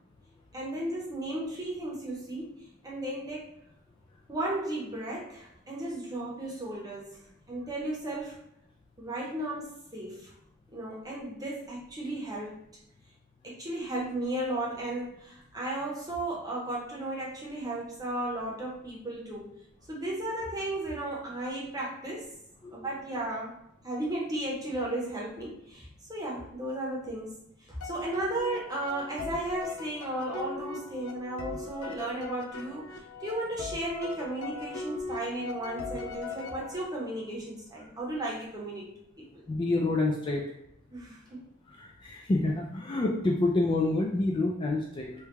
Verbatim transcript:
And then just name three things you see, and then take one deep breath and just drop your shoulders and tell yourself, right now I'm safe. You know, and this actually helped actually helped me a lot, and I also uh, got to know it actually helps a lot of people too. So these are the things, you know, I practice, but yeah, having a tea actually always helped me. So yeah, those are the things. So another, uh, as I have saying all, all those things, and I have also learned about you. Do you want to share any communication style in one sentence? Like, what's your communication style? How do you like to communicate to people? Be rude and straight. Yeah. To put in one word, be rude and straight.